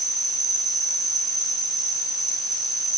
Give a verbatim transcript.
(no speech)